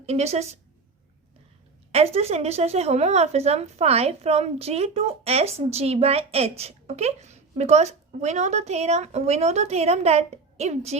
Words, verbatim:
induces as this induces a homomorphism phi from G to S G by H. Okay, because we know the theorem we know the theorem that if G